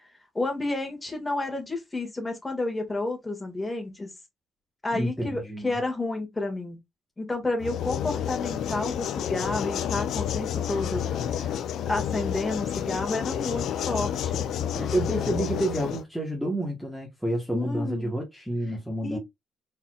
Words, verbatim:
O ambiente não era difícil, mas quando eu ia pra outros ambientes, aí que que Entendi. era ruim pra mim. Então pra mim o comportamental do cigarro e estar com o tempo todo acendendo um cigarro era muito forte. Eu percebi que teve algo que te ajudou muito, né, que foi a sua mudança de Uhum. rotina, a sua mudan E